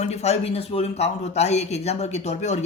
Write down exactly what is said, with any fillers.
पच्चीस business volume count होता है एक एग्जाम्पल के तौर पे। और